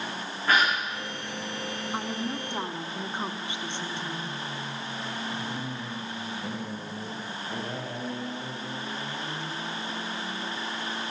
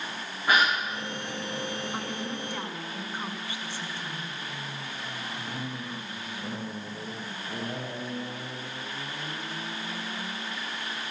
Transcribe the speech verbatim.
I have moved down and accomplished this in time.